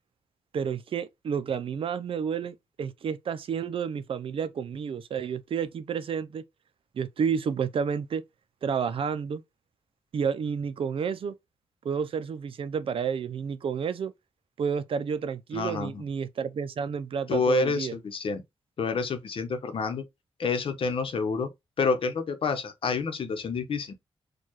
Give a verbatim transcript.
Pero es que lo que a mí más me duele es que está haciendo de mi familia conmigo. O sea, yo estoy aquí presente, yo estoy supuestamente trabajando y, a- y ni con eso puedo ser suficiente para ellos. Y ni con eso puedo estar yo No, tranquilo, no, ni, no. ni estar pensando en plata Tú todo el eres día. suficiente. Tú eres suficiente, Fernando. Eso tenlo seguro. Pero ¿qué es lo que pasa? Hay una situación difícil.